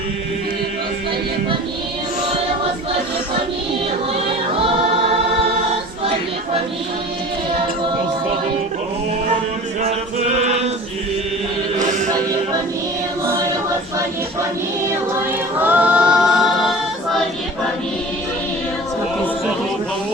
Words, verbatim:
Господи, помилуй, Господи, помилуй, Господи, помилуй. Господи, помилуй, Господи, помилуй, Господи, помилуй.